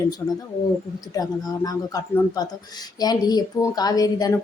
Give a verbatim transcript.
சொன்னதும் ஓ கொடுத்துட்டாங்களா, நாங்கள் கட்டணும்னு பார்த்தோம். ஏன்டி எப்பவும் காவேரி தானே